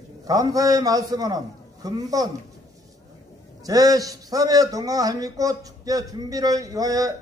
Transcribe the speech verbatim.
감사의 말씀은 근본 제십삼 회 동화 할미꽃 축제 준비를 위하여